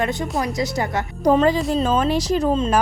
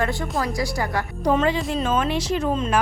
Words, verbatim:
এগারোশো পঞ্চাশ টাকা। তোমরা যদি নন এসি রুম নাও